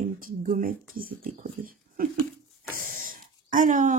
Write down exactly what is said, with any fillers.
Une petite gommette qui s'était collée. Alors